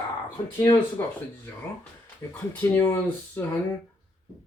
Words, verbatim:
컨티뉴언스가 없어지죠. 컨티뉴언스한